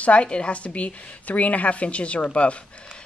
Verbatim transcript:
side, it has to be three and a half inches or above.